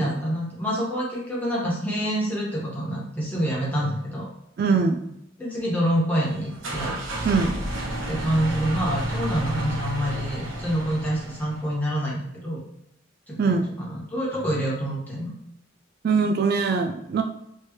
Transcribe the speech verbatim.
だったなと。まあそこは結局なんか閉園するってことになってすぐ辞めたんだけど。うん。で、次ドローン公園に行って、うん。って感じで、まあ長男の話あんまり普通の子に対して参考にならないんだけど、って感じかな。どういうとこ入れようと思ってんの？うーんとね、な